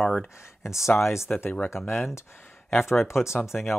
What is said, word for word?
and size that they recommend. After I put something else